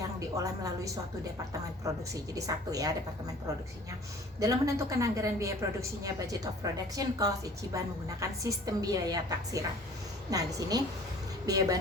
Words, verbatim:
yang diolah melalui suatu departemen produksi. Jadi satu ya departemen produksinya. Dalam menentukan anggaran biaya produksinya, budget of production cost, Ichiban menggunakan sistem biaya taksiran. Nah, di sini biaya bahan